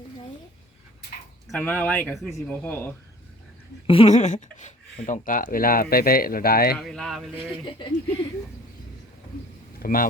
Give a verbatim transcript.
คันมาไว้ก็คือสิบ่พอมันต้องกะเวลาเป๊ะๆหรือได้กะเวลาไปเลยคันมา